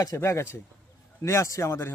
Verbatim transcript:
আছে, ব্যাগ আছে, নিয়ে আসছি আমাদের